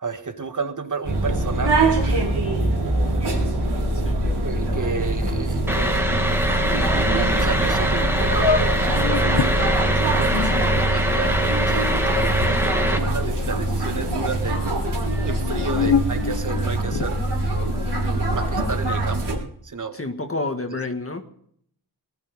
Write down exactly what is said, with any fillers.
Ay, que estoy buscándote un, per- un personaje That's heavy. que, que- toma las de- las decisiones duras de- en frío de hay que hacer, no hay que hacer, más que estar en el campo, sino Sí, un poco de Brain, ¿no?